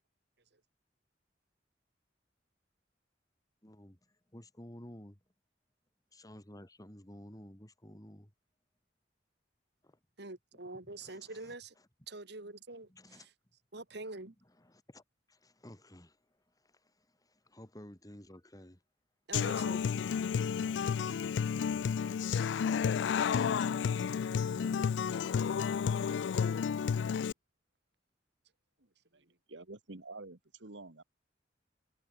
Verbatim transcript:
Yes, yes. Um, what's going on? Sounds like something's going on. What's going on? And uh, I just sent you the message. Told you what it said. Well, ping him. Okay. Hope everything's okay. Y'all left me in the audience for too long.